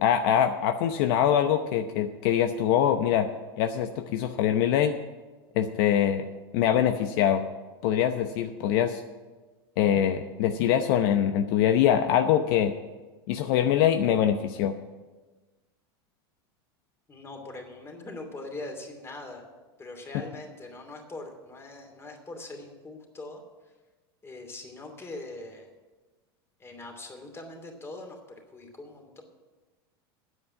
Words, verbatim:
¿Ha, ha, ha funcionado algo que, que, que digas tú, oh, mira, gracias a esto que hizo Javier Milei, este, me ha beneficiado? ¿Podrías decir, podrías eh, decir eso en, en, en tu día a día? Algo que hizo Javier Milei me benefició. No, por el momento no podría decir nada, pero realmente no, no es por, no es, no es por ser injusto, eh, sino que en absolutamente todo nos perjudicó un montón.